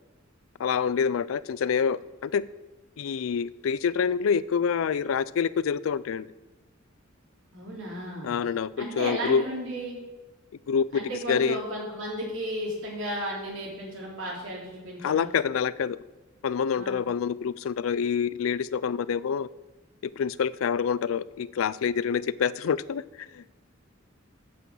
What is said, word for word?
అలా ఉండేదమాట. చిన్న చిన్నయేవో అంటే ఈ టీచర్ ట్రైనింగ్‌లో ఎక్కువగా ఈ రాజకీయాలు ఎక్కువ జరుగుతూ ఉంటాయండి. అవునా! అవునండి. అవును. కొంచెం అంటే గ్రూప్ ఎలాంటివండి? ఈ గ్రూప్ అంటే మీటింగ్స్ గాని కొంచెం కొంతమందికి ఇష్టంగా అన్నీ నేర్పించడం, పార్షియాలిటీ అలా చూపించడం. కాదండి. అలా కాదు. కొంతమందుంటారు. ఆ! కొంతమంది గ్రూప్స్ ఉంటారు. ఈ లేడీస్‌లో కొంతమందేమో ఈ ప్రిన్సిపల్‌కి ఫేవర్‌గా ఉంటారు. ఈ క్లాస్‌లో ఏది జరిగినా చెప్పేస్తూ ఉంటారు.